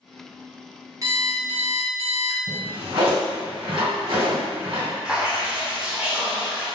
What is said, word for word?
(no speech)